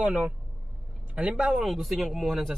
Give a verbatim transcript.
no, halimbawa ang gusto nyo kumuha ng